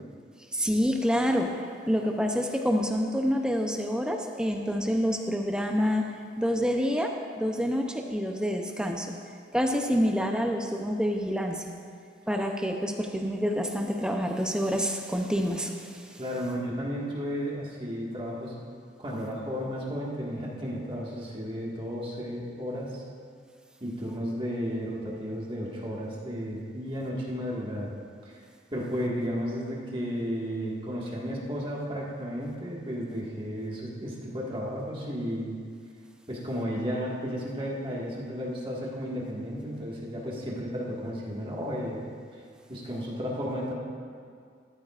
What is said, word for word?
Sí, claro. Lo que pasa es que como son turnos de doce horas, entonces los programa dos de día, dos de noche y dos de descanso. Casi similar a los turnos de vigilancia. ¿Para qué? Pues porque es muy desgastante trabajar doce horas continuas. Claro, no, yo también tuve así trabajos, cuando era joven, más joven, tenía, tenía trabajos así de doce horas y turnos de rotativos de ocho horas de día, noche y madrugada. Pero pues digamos desde que conocí a mi esposa prácticamente, pues dejé ese, ese tipo de trabajos y pues como ella, ella siempre, a ella siempre le ha gustado ser como independiente, entonces ella pues siempre trató como decirme, no, eh, busquemos otra forma de trabajar.